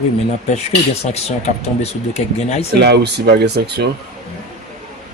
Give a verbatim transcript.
Oui, mais n'empêche que des sanctions qui tombent sur deux quelques haïtiens. Là aussi, pas de sanctions.